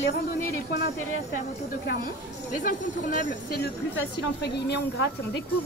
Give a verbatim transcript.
Les randonnées, les points d'intérêt à faire autour de Clermont. Les incontournables, c'est le plus facile entre guillemets, on gratte et on découvre